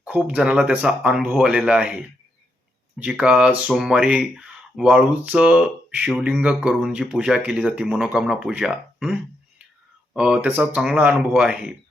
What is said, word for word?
खूप जणांना त्याचा अनुभव आलेला आहे. जी का सोमवारी वाळूचं शिवलिंग करून जी पूजा केली जाते, मनोकामना पूजा, त्याचा चांगला अनुभव आहे.